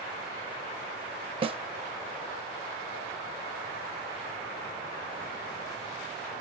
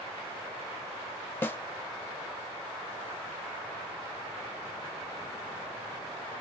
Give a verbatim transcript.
(no speech)